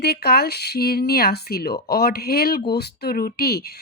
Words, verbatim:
কাল শিরনি আসিল, অঢেল গোস্ত রুটি